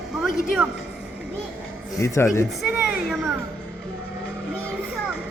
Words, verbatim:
Baba gidiyorum. Git hadi. Gitsene yana.